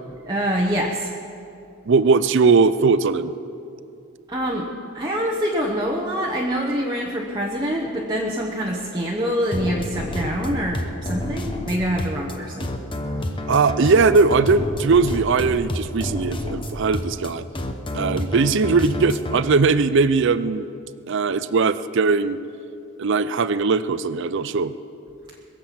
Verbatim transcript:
Uh, yes. What, what's your thoughts on him? Um, I honestly don't know a lot. I know that he ran for president, but then some kind of scandal and he had to step down or something. Maybe I have the wrong person. Uh, yeah, no, I don't. To be honest with you, I only just recently have heard of this guy, um, but he seems really good. I don't know. Maybe, maybe um, uh, it's worth going and like having a look or something. I'm not sure.